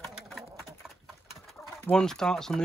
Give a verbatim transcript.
one starts on the